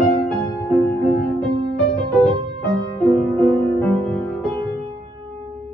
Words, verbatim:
(no speech)